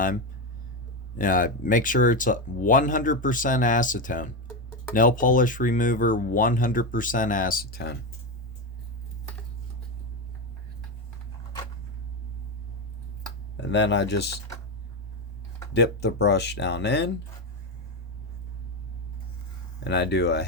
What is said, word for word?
time. Uh, make sure it's one hundred percent acetone. Nail polish remover, one hundred percent acetone. And then I just dip the brush down in, and I do a